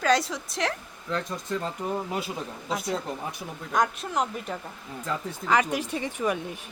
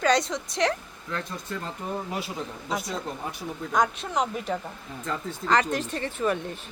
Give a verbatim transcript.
Price হচ্ছে price হচ্ছে মাত্র নয়শো টাকা, দশ টাকা কম, আটশো নব্বই টাকা। আটশো নব্বই টাকা, আটত্রিশ থেকে চুয়াল্লিশ।